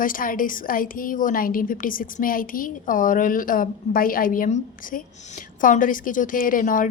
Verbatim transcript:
First hard disk आई थी वो nineteen fifty six में आई थी और बाई आई बी एम से। फाउंडर इसके जो थे रेनॉल्ड